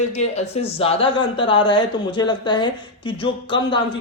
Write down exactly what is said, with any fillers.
से ज़्यादा का अंतर आ रहा है तो मुझे लगता है कि जो कम दाम की